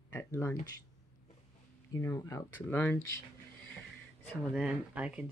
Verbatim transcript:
at lunch, you know, out to lunch. So then I can